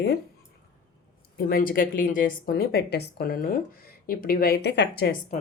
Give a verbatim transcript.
మంచిగా క్లీన్ చేసుకొని పెట్టేసుకున్నాను. ఇప్పుడు ఇవైతే కట్ చేసుకున్నాను.